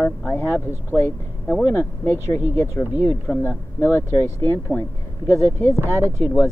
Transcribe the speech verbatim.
I have his plate, and we're going to make sure he gets reviewed from the military standpoint, because if his attitude was